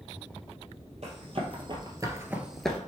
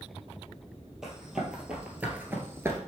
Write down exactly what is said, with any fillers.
(no speech)